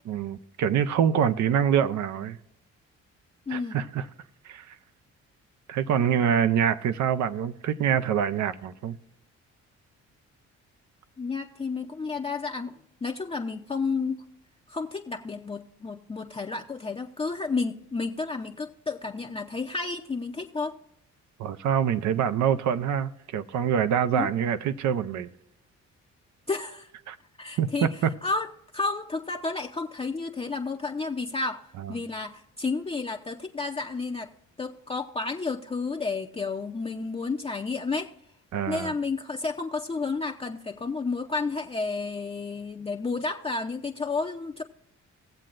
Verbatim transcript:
Ừ, kiểu như không còn tí năng lượng nào ấy. Ừ. Thế còn nhà, nhạc thì sao, bạn có thích nghe thể loại nhạc nào không? Nhạc thì mình cũng nghe đa dạng. Nói chung là mình không không thích đặc biệt một một một thể loại cụ thể đâu. Cứ mình mình tức là mình cứ tự cảm nhận là thấy hay thì mình thích thôi. Ủa sao mình thấy bạn mâu thuẫn ha, kiểu con người đa Ừ. dạng nhưng lại thích chơi một mình. Thì ơ, không, thực ra tớ lại không thấy như thế là mâu thuẫn nha. Vì sao? À, Vì là chính vì là tớ thích đa dạng nên là tớ có quá nhiều thứ để kiểu mình muốn trải nghiệm ấy, nên là à, mình kh- sẽ không có xu hướng là cần phải có một mối quan hệ để bù đắp vào những cái chỗ, chỗ